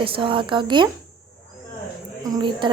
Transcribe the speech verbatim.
सो ಹಾಗಾಗಿ ಈ ತರ